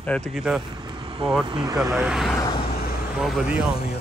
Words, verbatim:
ਐਤਕੀ ਤਾਂ ਬਹੁਤ ਠੀਕ ਗੱਲ ਆ, ਬਹੁਤ ਵਧੀਆ ਆਉਂਦੀਆਂ।